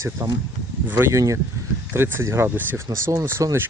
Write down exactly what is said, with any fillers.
Там в районі тридцять градусів на сонечку.